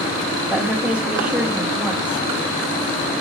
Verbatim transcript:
But her face reassured me at once.